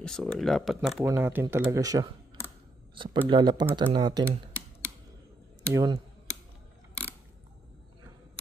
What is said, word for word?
So ilapat na po natin talaga siya sa paglalapatan natin. Yun.